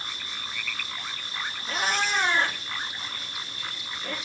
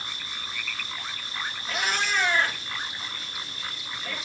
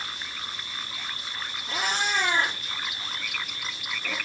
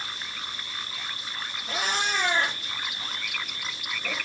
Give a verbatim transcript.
(no speech)